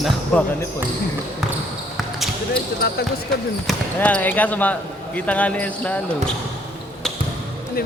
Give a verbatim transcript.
Nahawakan ni po eh. Diretso, tatagos ka dun. Kaya, eh kaso kita nga ni Es lalo.